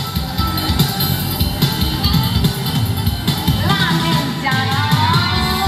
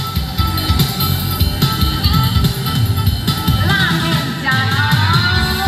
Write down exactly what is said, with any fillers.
(no speech)